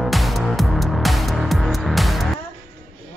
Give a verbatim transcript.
(no speech)